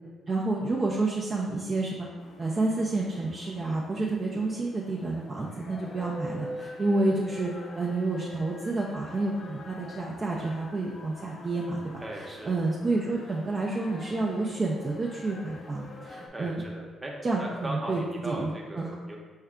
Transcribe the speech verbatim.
然后如果说是像一些什么，呃，三四线城市啊，不是特别中心的地段的房子，那就不要买了。因为就是，呃，你如果是投资的话，很有可能它的价价值还会往下跌嘛，对吧？哎，是。嗯，所以说整个来说，你是要有选择地去买房，哎，是嗯，的。哎，这样可那刚能对好你提自己更好。到这个有